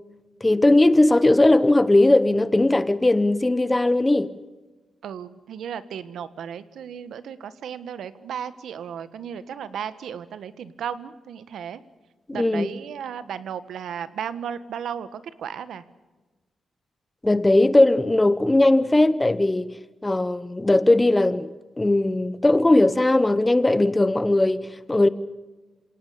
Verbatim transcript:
Thì tôi nghĩ thứ sáu triệu rưỡi là cũng hợp lý rồi vì nó tính cả cái tiền xin visa luôn ý. Ừ, hình như là tiền nộp vào đấy, tôi bữa tôi có xem đâu đấy cũng ba triệu rồi, coi như là chắc là ba triệu người ta lấy tiền công á, tôi nghĩ thế. Đợt Ừ. đấy à, bà nộp là bao mo- bao lâu rồi có kết quả bà? Đợt đấy tôi nộp cũng nhanh phết tại vì ờ, đợt tôi đi là ừm, tôi cũng không hiểu sao mà nhanh vậy, bình thường mọi người mọi người